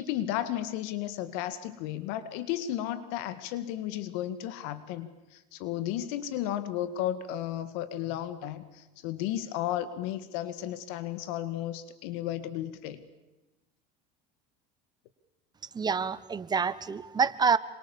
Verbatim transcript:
keeping that message in a sarcastic way, but it is not the actual thing which is going to happen. So these things will not work out uh, for a long time. So these all makes the misunderstandings almost inevitable today. Yeah, exactly. But uh,